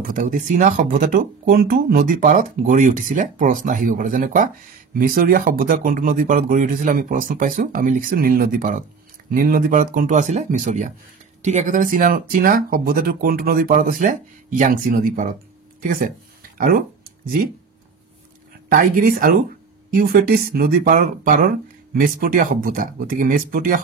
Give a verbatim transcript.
সভ্যতা গতি চীনা সভ্যতাটো কোনটো নদীৰ পাৰত গঢ়ি উঠিছিলে প্ৰশ্ন আহিব পাৰে যেনেকুৱা মিছৰীয়া সভ্যতা কোনটো নদীৰ পাৰত গঢ়ি উঠিছিল আমি প্ৰশ্ন পাইছো আমি লিখছো নীল নদীৰ পাৰত নীল নদীৰ পাৰত কোনটো আছিল মিছৰীয়া ঠিক একেদৰে চীনা চীনা সভ্যতাটো কোনটো নদীৰ পাৰত আছিল ইয়াংচি নদীৰ পাৰত ঠিক আছে আৰু জি টাইগ্ৰিছ আৰু ইউফ্ৰেটিছ নদীৰ পাৰৰ পাৰৰ মেছপটিয়া সভ্যতা গতিকে মেছপটিয়া